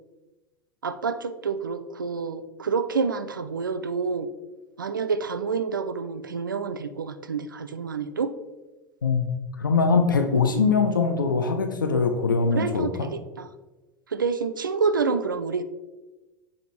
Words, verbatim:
아빠 쪽도 그렇고 그렇게만 다 모여도 만약에 다 모인다 그러면 백 명은 될 것 같은데 가족만 해도? 어, 그러면 한 백오십 명 정도로 하객수를 고려하면 그래도 좋을까? 되겠다. 그 대신 친구들은 그럼 우리